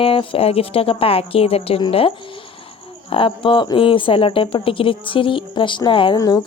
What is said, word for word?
ഗിഫ്റ്റൊക്കെ pack ചെയ്തിട്ടുണ്ട്. അപ്പോൾ ഈ സെല്ലോ ടേപ്പ് ഒട്ടിക്കൽ ഇച്ചിരി പ്രശ്നമായിരുന്നു.